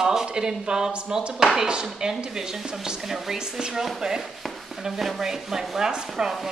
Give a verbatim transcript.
It involves multiplication and division, so I'm just going to erase this real quick, and I'm going to write my last problem.